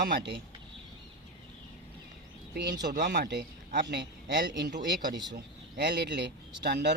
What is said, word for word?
માટે પી ઇન શોધવા માટે આપણે એલ ઇન્ટુ એ કરીશું. એલ એટલે સ્ટાન્ડર્ડ